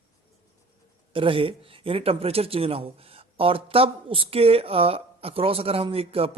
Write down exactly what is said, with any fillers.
रहे, यानी temperature change ना हो। और तब उसके अक्रॉस अगर हम एक